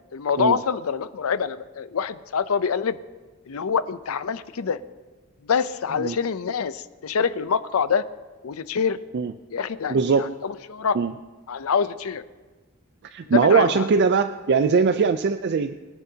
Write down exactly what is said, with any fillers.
الموضوع وصل لدرجات مرعبه. انا واحد ساعات هو بيقلب اللي هو انت عملت كده بس علشان الناس تشارك المقطع ده وتتشهر. يا اخي ده بالظبط ابو الشهره على اللي عاوز يتشهر. ما هو عشان كده بقى يعني زي ما في امثله زي دي